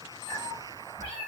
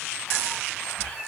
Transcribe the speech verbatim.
(no speech)